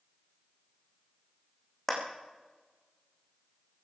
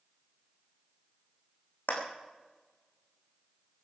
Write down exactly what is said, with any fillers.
(no speech)